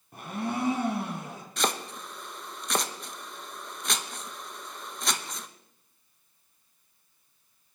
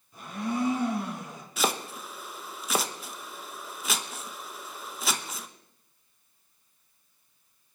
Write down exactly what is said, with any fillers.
(no speech)